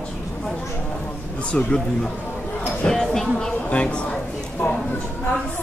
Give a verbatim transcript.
It's so good, Vima. Yeah, thank you. Thanks.